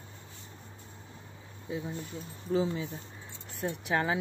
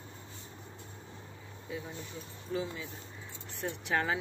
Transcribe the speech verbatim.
ఇదిగోండి బ్లూ మీద చాలా